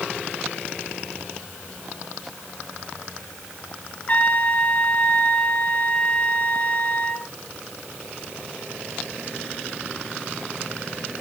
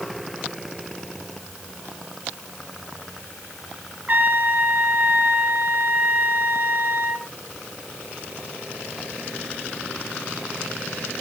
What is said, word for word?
(no speech)